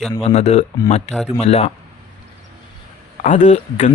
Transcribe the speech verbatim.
വന്നത് മറ്റാരുമല്ല, അത്